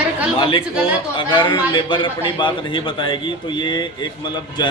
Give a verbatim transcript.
मालिक को अगर लेबर अपनी बात नहीं बताएगी तो ये एक मतलब